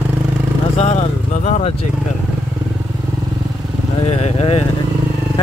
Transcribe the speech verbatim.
नज़ारा नज़ारा चेक कर।